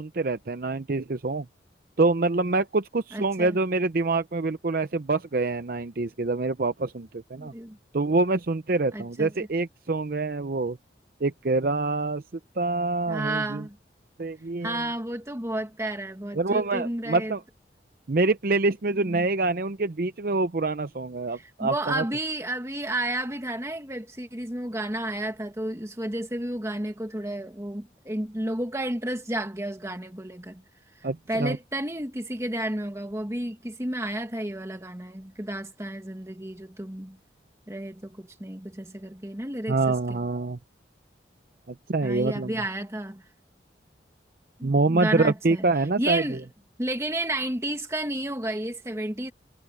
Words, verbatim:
सुनते रहते हैं नाइनटीज के सॉन्ग। तो मतलब मैं कुछ कुछ सॉन्ग है अच्छा। जो मेरे दिमाग में बिल्कुल ऐसे बस गए हैं नाइनटीज के, जब मेरे पापा सुनते थे ना, तो वो मैं सुनते रहता हूँ। अच्छा जैसे अच्छा। एक सॉन्ग है वो, एक रास्ता है हाँ जिंदगी में। हाँ, वो तो बहुत प्यारा है, बहुत, अगर जो वो मैं तुम रहे। मतलब मेरी प्लेलिस्ट में जो नए गाने हैं, उनके बीच में वो पुराना सॉन्ग है, आप वो आप समझ सकते। अभी अभी आया भी था ना एक वेब सीरीज में, वो गाना आया था, तो उस वजह से भी वो गाने को थोड़ा वो इन, लोगों का इंटरेस्ट जाग गया उस गाने को लेकर। पहले अच्छा। इतना नहीं किसी के ध्यान में होगा, वो अभी किसी में आया था ये वाला गाना है कि दास्तां है जिंदगी जो तुम रहे तो कुछ नहीं, कुछ ऐसे करके ही ना लिरिक्स हाँ इसके। हाँ, अच्छा है हाँ ये ये अभी मतलब। आया था। मोहम्मद गाना अच्छा रफी है का है ना ये, शायद ये। लेकिन ये नाइन्टीज का नहीं होगा, ये सेवेंटीज